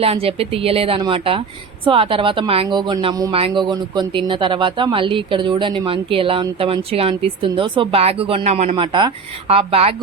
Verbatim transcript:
అని చెప్పి తీయలేదనమాట. సో ఆ తర్వాత మ్యాంగో కొన్నాము. మ్యాంగో కొనుక్కొని తిన్న తర్వాత మళ్ళీ ఇక్కడ చూడండి మంకీ ఎలా అంత మంచిగా అనిపిస్తుందో. సో బ్యాగ్ కొన్నాం అనమాట. ఆ బ్యాగ్